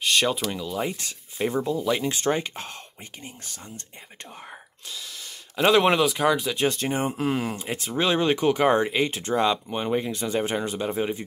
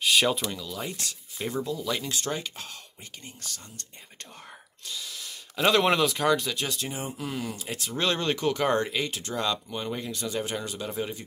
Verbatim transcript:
Sheltering Light, favorable. Lightning Strike, oh, Awakening Sun's Avatar. Another one of those cards that just, you know, mm, it's a really, really cool card. Eight to drop. When Awakening Sun's Avatar enters the battlefield, if you